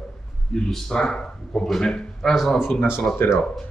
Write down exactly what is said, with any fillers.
ilustrar o complemento. Traz lá uma fundo nessa lateral.